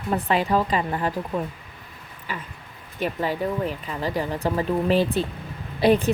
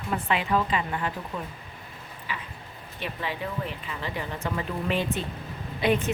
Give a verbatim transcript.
มันไซส์เท่ากันนะคะทุกคนอ่ะเก็บไรเดอร์เวทค่ะแล้วเดี๋ยวเราจะมาดูเมจิกเอ้ย